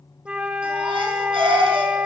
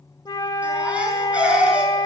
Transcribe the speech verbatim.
(no speech)